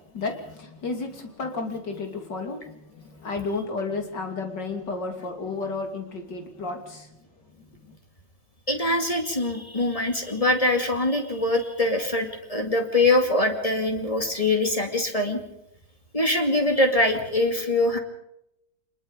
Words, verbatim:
That is it super complicated to follow? I don't always have the brain power for overall intricate plots. It has its m- moments, but I found it worth the effort. Uh, The payoff at the end was really satisfying. You should give it a try if you